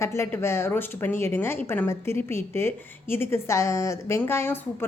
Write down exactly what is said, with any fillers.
Cutlet roast பண்ணி எடுங்க. இப்போ நம்ம திருப்பிட்டு இதுக்கு ச வெங்காயம் சூப்பர்